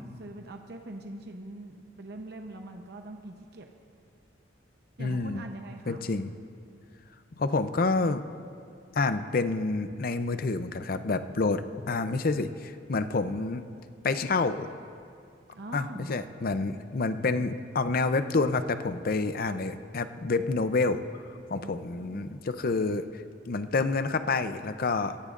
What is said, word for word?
ซื้อเป็นอ็อบเจกต์เป็นชิ้นๆเป็นเล่มๆแล้วมันก็ต้องมีที่เก็บอย่างคุณอ่านยังไงคะเป็นจริงเพราะผมก็อ่านเป็นในมือถือเหมือนกันครับแบบโหลดอ่าไม่ใช่สิเหมือนผมไปเช่าอ่ะไม่ใช่เหมือนเหมือนเป็นออกแนวเว็บตูนครับแต่ผมไปอ่านในแอปเว็บโนเวลของผมก็คือเหมือนเติมเงินเข้าไปแล้วก็